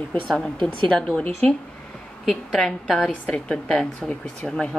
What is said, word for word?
Questa ha un'intensità dodici e trenta ristretto intenso, che questi ormai sono